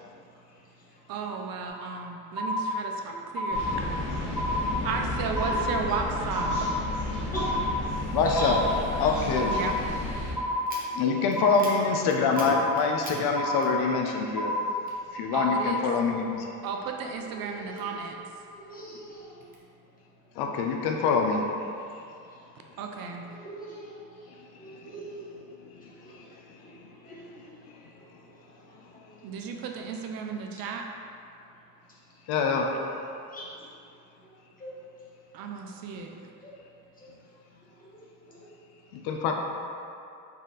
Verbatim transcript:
Oh, well, um, let me try to start clear. I said, what's your WhatsApp? WhatsApp, okay. Yeah. And you can follow me on Instagram. My, my Instagram is already mentioned here. If you want, okay. You can follow me. I'll put the Instagram in the comments. Okay, you can follow me. Okay. Did you put the Instagram in the chat? Yeah, yeah. I don't see it. You can find.